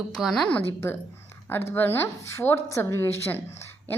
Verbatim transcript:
க்கான மதிப்பு. அடுத்து பாருங்கள் ஃபோர்த் சப்டிவிஷன்.